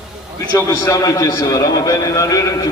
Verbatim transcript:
Birçok İslam ülkesi var ama ben inanıyorum ki